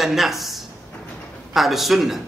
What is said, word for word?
الناس أهل السنة